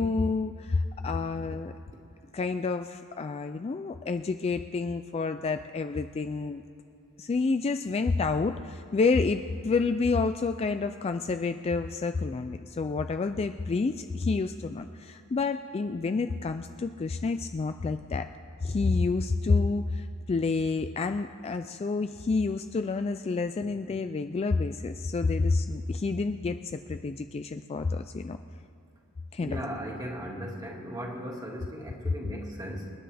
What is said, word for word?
uh, kind of uh, you know educating for that everything. So he just went out where it will be also kind of conservative circle only. So whatever they preach, he used to learn. But in when it comes to Krishna, it's not like that. He used to play, and uh, so he used to learn his lesson in their regular basis. So there is he didn't get separate education for those, you know, kind of Yeah, thing. I can understand what you are suggesting actually makes sense.